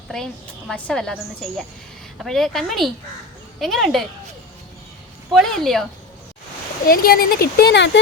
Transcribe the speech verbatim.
അത്രയും വശമല്ല അതൊന്ന് ചെയ്യാൻ. അപ്പോഴേ കൺമണി എങ്ങനെയുണ്ട്? പൊളിയില്ലയോ? എനിക്ക് അത് ഇന്ന് കിട്ടിയതിനകത്ത്